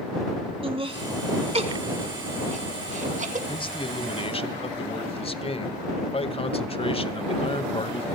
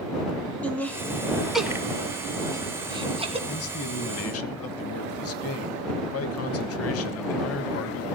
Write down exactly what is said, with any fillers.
Ini. Once the illumination of the Earth is in, by concentration of the iron particles